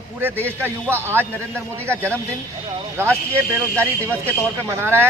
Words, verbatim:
पूरे देश का युवा आज नरेंद्र मोदी का जन्मदिन राष्ट्रीय बेरोजगारी दिवस के तौर पे मना रहा है।